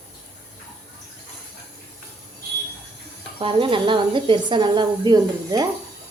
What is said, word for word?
பாருங்கள், நல்லா வந்து பெருசாக நல்லா உப்பி வந்துருக்குது.